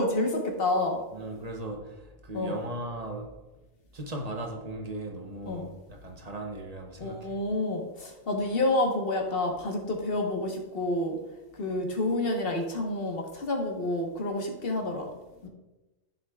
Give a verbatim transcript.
재밌었겠다. 음, 그래서 그 어. 영화 추천 받아서 본 게 너무 어. 약간 잘하는 일이라고 생각해. 오, 나도 이 영화 보고 약간 바둑도 배워보고 싶고 그 조훈현이랑 이창호 막 찾아보고 그러고 싶긴 하더라.